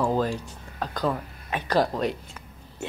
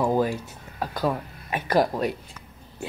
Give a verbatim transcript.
can't wait. I can't. I can't wait.